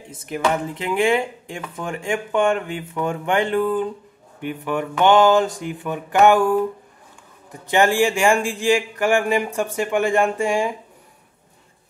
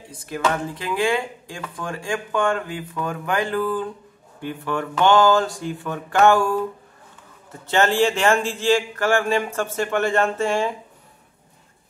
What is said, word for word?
इसके बाद लिखेंगे F for Apple, we for balloon, B for ball, C for काऊ। तो चलिए ध्यान दीजिए, कलर नेम सबसे पहले जानते हैं।